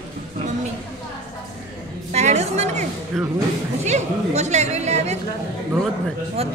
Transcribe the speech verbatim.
Mummy पहाड़ों से मन गए? हाँ, खुशी कुछ लग रही है बहुत बहुत